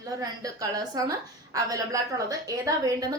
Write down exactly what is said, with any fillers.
രണ്ട് കളേഴ്സാണ് അവൈലബിൾ ആയിട്ടുള്ളത്. ഏതാ വേണ്ടെന്ന്